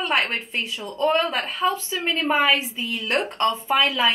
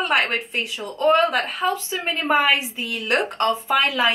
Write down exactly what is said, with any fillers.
lightweight facial oil that helps to minimize the look of fine lines